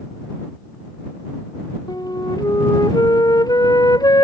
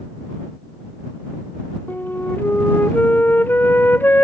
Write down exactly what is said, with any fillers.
(no speech)